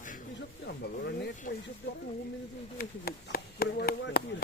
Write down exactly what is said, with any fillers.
এইসব কি আমরা ওরা নেট এইসব তো আপনি ওম মিনিট করে